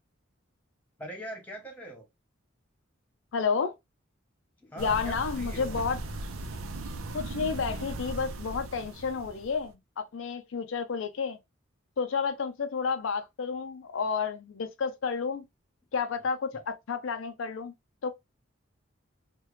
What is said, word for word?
अरे यार, क्या कर रहे हो? हेलो। हाँ, यार क्या ना कर रही मुझे हो? बहुत कुछ नहीं, बैठी थी बस, बहुत टेंशन हो रही है अपने फ्यूचर को लेके। सोचा मैं तुमसे थोड़ा बात करूं और डिस्कस कर लूं, क्या पता कुछ अच्छा प्लानिंग कर लूं। तो